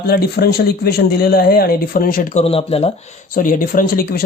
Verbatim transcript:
आपल्याला differential equation दिलेलं आहे आणि डिफरन्शिएट करून आपल्याला सॉरी हे डिफरन्शियल इक्वेशन